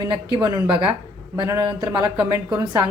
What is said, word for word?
नक्की बनवून बघा. बनवल्यानंतर मला कमेंट करून सांगा.